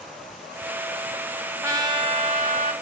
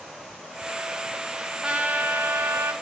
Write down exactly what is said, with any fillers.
(no speech)